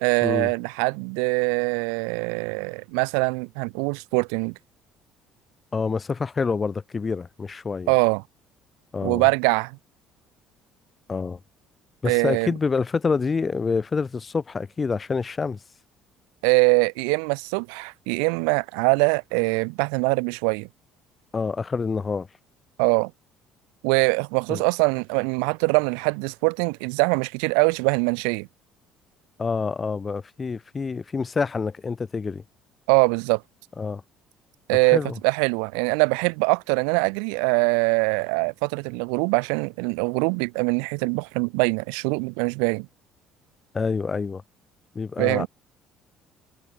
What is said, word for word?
إمم. آآ لحد مثلًا هنقول Sporting. آه، مسافة حلوة برضك كبيرة مش شوية. آه، آه. وبارجع. آه، بس آآ أكيد بيبقى الفترة دي فترة الصبح أكيد عشان الشمس. آآ يا إما الصبح، يا إما على آآ بعد المغرب بشوية. آه، آخر النهار. آه، ومخصوص إمم. أصلًا من محطة الرمل لحد Sporting الزحمة مش كتير أوي شبه المنشية. آه، آه، بقى في في في مساحة إنك أنت تجري. آه بالضبط. آه، طب آآ حلو. فبتبقى حلوة، يعني أنا باحب أكتر إن أنا أجري آآ فترة الغروب عشان الغروب بيبقى من ناحية البحر باينة، الشروق بيبقى مش باين. أيوه، أيوه، بيبقى فاهم؟